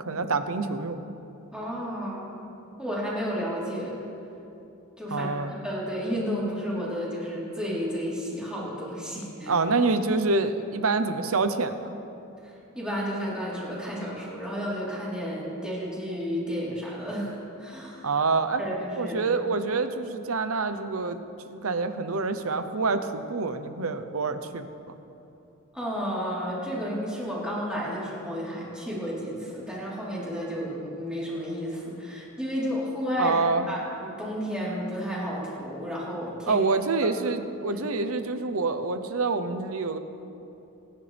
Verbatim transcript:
可能要打冰球用。哦，我还没有了解，就反正哦呃，对，运动不是我的就是最最喜好的东西，哦，那你就是一般怎么消遣呢？一般就像刚才说的看小说，然后要不就看点电视剧、电影啥的。啊，哎，对，就我觉得，是我觉得就是加拿大这个，就感觉很多人喜欢户外徒步，你会偶尔去吗？呃，这个是我刚来的时候还去过几次，但是后面觉得就没什么意思，因为就户外的啊话，冬天不太好涂，然后啊，天气我这里是，我这里是，就是我我知道我们这里有